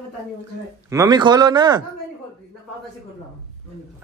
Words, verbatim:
Mummy खोलो ना। पापा से खोल रहा हूँ।